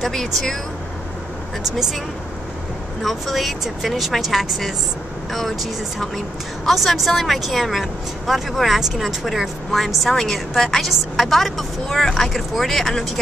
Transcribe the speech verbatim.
W two that's missing, and hopefully to finish my taxes. Oh, Jesus help me. Also, I'm selling my camera. A lot of people are asking on Twitter why I'm selling it, but I just, I bought it before I could afford it. I don't know if you guys